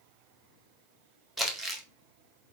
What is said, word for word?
(no speech)